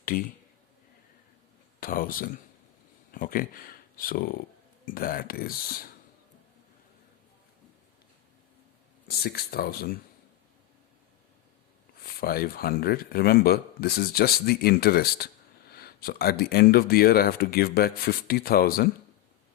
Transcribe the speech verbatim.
fifty thousand. Okay, so that is six thousand five hundred. Remember, this is just the interest. So at the end of the year, I have to give back fifty thousand